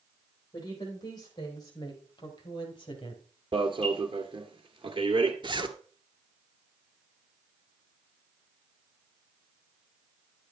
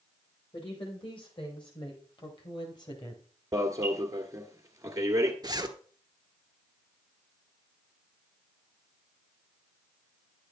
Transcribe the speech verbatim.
But even these things make for coincidence. Uh, so I'll do it back here. Okay, you ready?